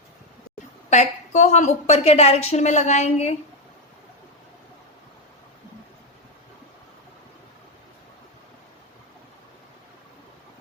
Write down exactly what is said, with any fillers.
Pack को हम ऊपर के डायरेक्शन में लगाएंगे।